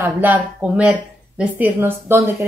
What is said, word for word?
hablar, comer, vestirnos, dónde queremos